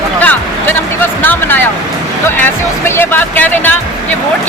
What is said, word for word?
का जन्मदिवस ना मनाया हो, तो ऐसे उसमें ये बात कह देना कि वोट